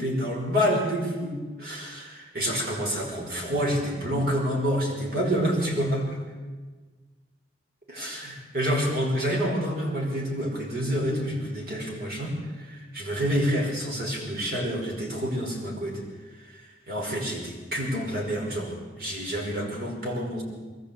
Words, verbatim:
T'es dans le mal de fou. Et genre, je commençais à prendre froid, j'étais blanc comme un mort, j'étais pas bien, tu vois. Et genre, j'arrive à m'endormir malgré tout, après deux heures et tout, j'ai pris des caches, tout machin. Je me réveille, frère, sensation de chaleur, j'étais trop bien sous ma couette. Et en fait, j'étais que dans de la merde, genre, j'avais la coulante pendant mon